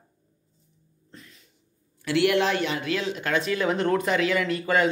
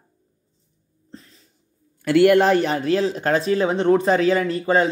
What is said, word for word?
ரியலாக ரியல் கடைசியில் வந்து ரூட்ஸாக ரியல் அண்ட் ஈக்குவலாக